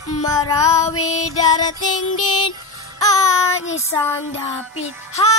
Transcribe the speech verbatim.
Marawi darating din ang isang dapit.